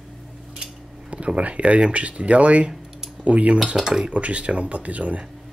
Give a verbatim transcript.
Dobre, ja idem čistiť ďalej. Uvidíme sa pri očistenom patizóne.